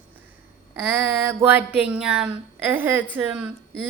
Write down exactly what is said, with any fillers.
ጓደኛም እህትም